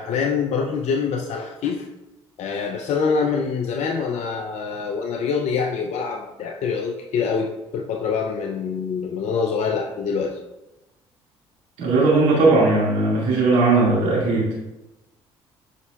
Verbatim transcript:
حاليًا باروح الgym بس على خفيف، آآ بس أنا من زمان وأنا وأنا رياضي يعني وبالعب لعبت رياضات كتيرة أوي في الفترة بقى من من وأنا صغير لحد دلوقتي. الرياضة مهمة طبعًا يعني ما فيش غنى عنها ده أكيد.